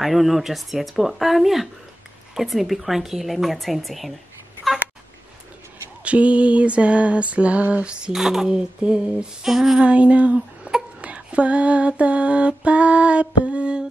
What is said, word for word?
I don't know just yet, but um yeah, getting a bit cranky. Let me attend to him. Jesus loves you, this I know, for the Bible